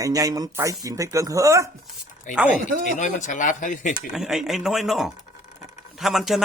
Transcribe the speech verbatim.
ไอ้ใหญ่มันไปกินไปเกินเฮ้อไอ้น้อยมันฉลาดให้ไอ้ไอ้น้อยเนาะถ้ามันชนะ